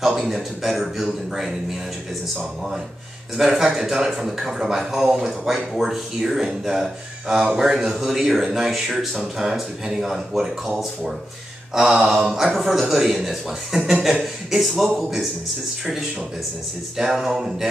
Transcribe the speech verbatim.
helping them to better build and brand and manage a business online. As a matter of fact, I've done it from the comfort of my home with a whiteboard here and uh, uh, wearing a hoodie or a nice shirt sometimes, depending on what it calls for. Um, I prefer the hoodie in this one. It's local business, it's traditional business, it's down home and down